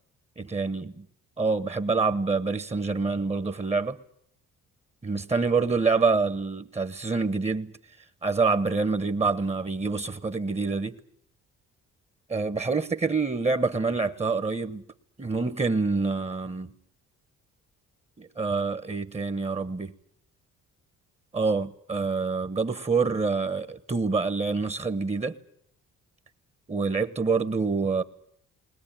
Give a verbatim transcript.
ايه تاني؟ اه بحب العب باريس سان جيرمان برضه في اللعبه. مستني برضه اللعبه ال- بتاعت السيزون الجديد. عايز العب بريال مدريد بعد ما بيجيبوا الصفقات الجديده دي. أه بحاول افتكر اللعبه كمان لعبتها قريب. ممكن آم، أه ايه تاني يا ربي؟ اه جاد اوف وور اتنين بقى اللي هي النسخه الجديده. ولعبت برضو